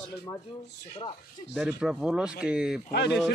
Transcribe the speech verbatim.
Dari Propolos ke Polos.